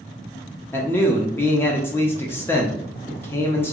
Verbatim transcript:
At noon, being at its least extended, it came and